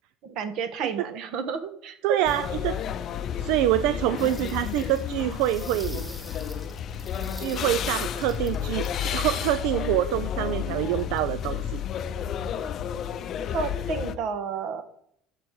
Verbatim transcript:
感觉太难了。对啊，一个所以我再重复一次，它是一个聚会会议，聚会上特定聚特定活动上面才会用到的东西。特定的